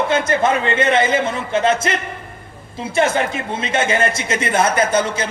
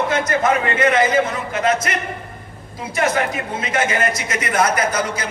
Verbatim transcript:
लोकांचे फार वेगळे राहिले म्हणून कदाचित तुमच्यासारखी भूमिका घेण्याची कधी राहत्या तालुक्यात